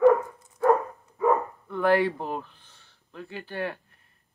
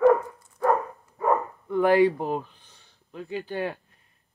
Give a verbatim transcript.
labels. Look at that.